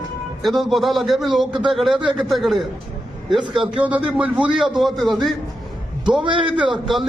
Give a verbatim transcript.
ਇਹਨਾਂ ਨੂੰ ਪਤਾ ਲੱਗੇ ਵੀ ਲੋਕ ਕਿੱਥੇ ਖੜੇ ਤੇ ਕਿੱਥੇ ਖੜੇ ਆ। ਇਸ ਕਰਕੇ ਉਹਨਾਂ ਦੀ ਮਜਬੂਰੀ ਆ ਦੋਵਾਂ ਧਿਰਾਂ ਦੀ। ਦੋਵੇਂ ਹੀ ਧਿਰਾਂ ਕੱਲ